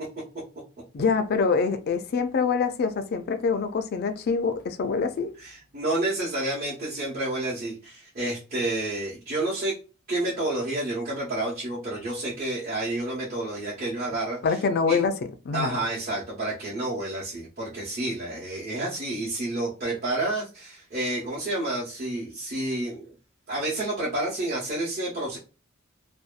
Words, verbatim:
Ya, pero es, es- siempre huele así, o sea, siempre que uno cocina chivo, eso huele así. No necesariamente siempre huele así. Este, yo no sé qué metodología, yo nunca he preparado chivo, pero yo sé que hay una metodología que ellos agarran Para que no huela y, así. Ujú. ajá, exacto, para que no huela así, porque sí, la- eh, es así. Y si lo preparas, eh, ¿cómo se llama? Si, si a veces lo preparan sin hacer ese proceso